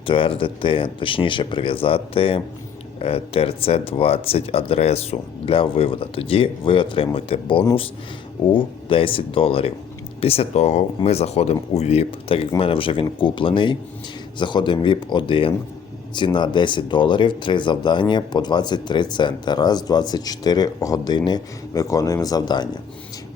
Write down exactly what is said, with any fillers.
Підтвердити, точніше прив'язати Т Р Ц двадцять адресу для виводу. Тоді ви отримуєте бонус у десять доларів. Після того ми заходимо у віп, так як в мене вже він куплений. Заходимо в віп один, ціна десять доларів, три завдання по двадцять три центи. Раз, двадцять чотири години виконуємо завдання.